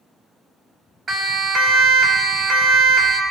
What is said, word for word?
(no speech)